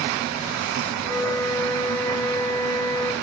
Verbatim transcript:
(no speech)